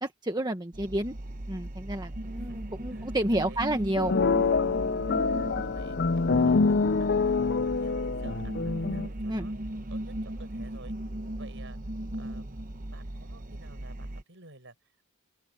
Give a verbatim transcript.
cất trữ rồi mình chế biến. Ừm, thành ra là Ừm. cũng cũng tìm hiểu khá là nhiều. Vậy thì mình cũng đã tìm hiểu rất nhiều về giờ ăn làm thế nào để cho Ừm. nó tốt nhất cho cơ thể rồi. Vậy, à, à, bạn có khi nào là bạn cảm thấy lười là